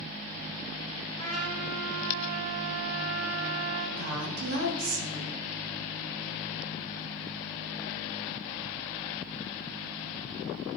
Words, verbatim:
God loves you.